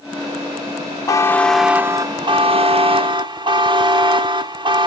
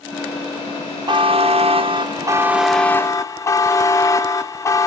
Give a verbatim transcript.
(no speech)